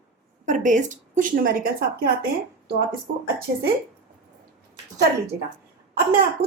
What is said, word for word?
पर बेस्ड कुछ न्यूमेरिकल्स आपके आते हैं, तो आप इसको अच्छे से कर लीजिएगा। अब मैं आपको